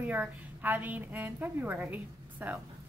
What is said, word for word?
we are having in February. So